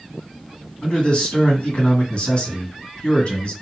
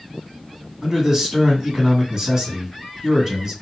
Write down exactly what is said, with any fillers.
Under this stern economic necessity, Puritans,